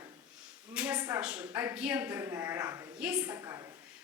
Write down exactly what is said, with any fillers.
Меня спрашивают, а гендерная рада есть такая?